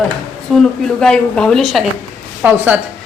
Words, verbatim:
सोनू पिलू गाई घावले शाळेत पावसात.